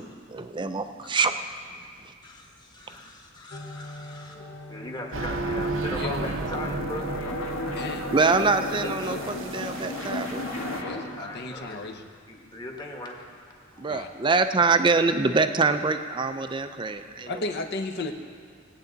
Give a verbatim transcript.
Demo. Man, I'm not sitting on no fucking damn back tire, bro. I think he's trying to race you. Do your thing, right? Bro, last time I got a nigga the back tire break, I almost damn crashed. I think I think he finna.